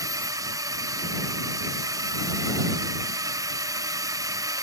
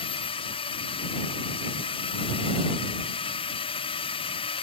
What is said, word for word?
(no speech)